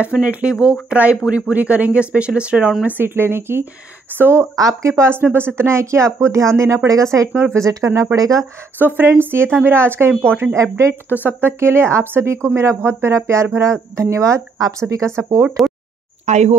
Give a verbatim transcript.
Definitely वो try पूरी पूरी करेंगे स्पेशलिस्ट राउंड में सीट लेने की। सो so, आपके पास में बस इतना है कि आपको ध्यान देना पड़ेगा साइट में और विजिट करना पड़ेगा। सो so, फ्रेंड्स, ये था मेरा आज का इम्पॉर्टेंट अपडेट। तो सब तक के लिए आप सभी को मेरा बहुत बड़ा प्यार भरा धन्यवाद, आप सभी का सपोर्ट। I hope